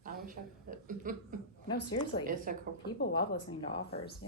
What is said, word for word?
I wish I could. No, seriously. It's a cool. People love listening to offers. Yeah.